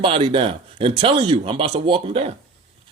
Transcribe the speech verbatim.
body down and telling you I'm about to walk them down.